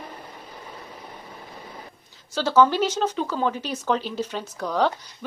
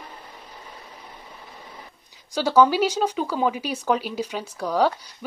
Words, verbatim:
So the combination of two commodities is called indifference curve.